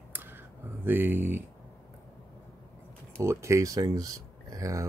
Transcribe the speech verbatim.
The bullet casings have